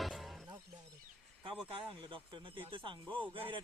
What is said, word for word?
Knock direct का बघ काय सांगलं डॉक्टरनं ते तर सांग भाऊ.